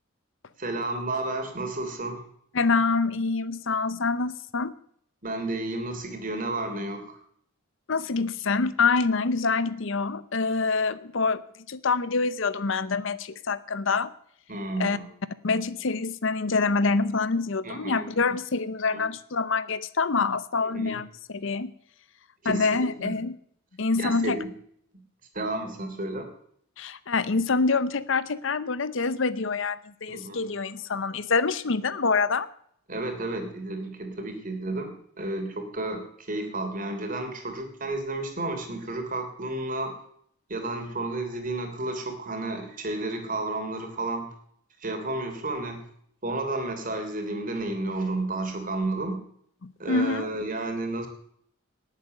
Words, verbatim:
Selam, ne haber? Nasılsın? Selam, iyiyim. Sağ ol. Sen nasılsın? Ben de iyiyim. Nasıl gidiyor? Ne var ne yok? Nasıl gitsin? Aynı, güzel gidiyor. Ee, bu YouTube'dan video izliyordum ben de Matrix hakkında. Ee, Hmm. Matrix serisinin incelemelerini falan Hı izliyordum. Yani hı. biliyorum serinin üzerinden çok zaman geçti ama asla Hı hı. ölmeyen bir seri. Hani Kesinlikle. e, Ya insanı tekrar senin devam etsen söyle. e, insanı diyorum tekrar tekrar böyle cezbediyor yani Hı izleyisi hı. geliyor insanın. İzlemiş miydin bu arada? Evet evet izledim ki tabii ki izledim. Evet, çok da keyif aldım. Yani önceden çocukken izlemiştim ama şimdi çocuk aklımla ya da hani sonradan izlediğin akılla çok hani şeyleri kavramları falan şey yapamıyorsun. Hani sonradan mesela izlediğimde neyin ne olduğunu daha çok anladım. Ee, Hı hı. Yani nasıl